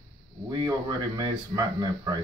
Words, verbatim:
We already made some magnet price.